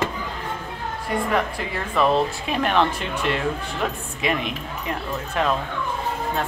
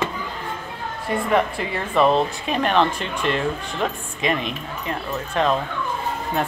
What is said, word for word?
She's about two years old. She came in on two two. She looks skinny. I can't really tell.